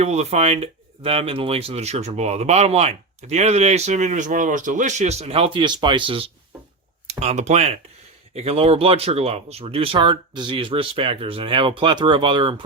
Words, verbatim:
able to find them in the links in the description below. The bottom line, at the end of the day, cinnamon is one of the most delicious and healthiest spices on the planet. It can lower blood sugar levels, reduce heart disease risk factors, and have a plethora of other improvements.